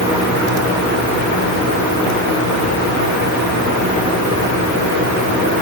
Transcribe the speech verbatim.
(no speech)